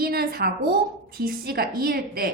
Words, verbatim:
B는 사고 디씨가 이일 때